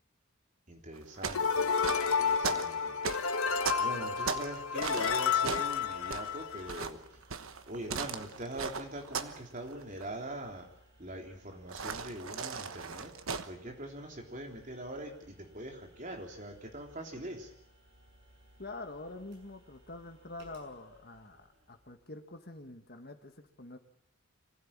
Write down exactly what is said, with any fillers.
Interesante, interesante. Bueno, tú sabes que yo voy a hacer inmediato, pero oye, hermano, ¿te has dado cuenta cómo es que está vulnerada la información de uno en internet? Cualquier persona se puede meter ahora y, y te puede hackear, o sea, ¿qué tan fácil es? Claro, ahora mismo tratar de entrar a, a- a cualquier cosa en el internet es exponer